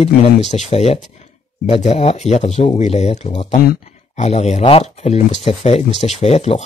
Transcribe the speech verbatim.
من المستشفيات بدأ يغزو ولايات الوطن على غرار المستشفيات الأخرى.